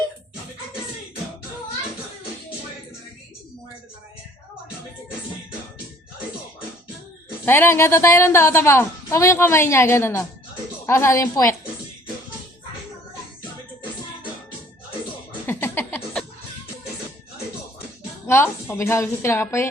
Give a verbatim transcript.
Tyron, gato Tyron daw, taba. Taba yung kamay niya, gano'n o. Tapos ano yung puwet. Oh, sabi-sabi si tinakapay.